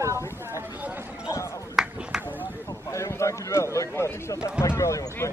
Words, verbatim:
Dankjewel, leuk. Dankjewel jongens.